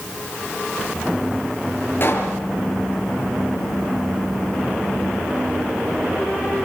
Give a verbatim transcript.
(no speech)